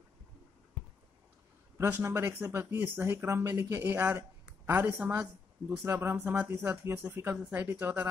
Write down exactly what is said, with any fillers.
प्रश्न नंबर एक सौ पच्चीस सही क्रम में लिखे। ए आर आर्य समाज, दूसरा ब्रह्म समाज, तीसरा थियोसॉफिकल सोसाइटी, चौथा